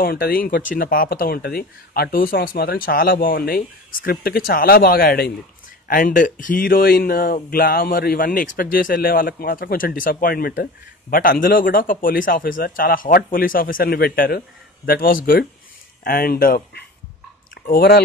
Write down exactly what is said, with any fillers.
ఉంటుంది, ఇంకో చిన్న పాపతో ఉంటుంది. ఆ టూ సాంగ్స్ మాత్రం చాలా బాగున్నాయి, స్క్రిప్ట్కి చాలా బాగా యాడ్ అయింది. అండ్ హీరోయిన్ గ్లామర్ ఇవన్నీ ఎక్స్పెక్ట్ చేసి వెళ్ళే వాళ్ళకి మాత్రం కొంచెం డిసప్పాయింట్మెంట్. బట్ అందులో కూడా ఒక పోలీస్ ఆఫీసర్, చాలా హాట్ పోలీస్ ఆఫీసర్ని పెట్టారు, that was good. And overall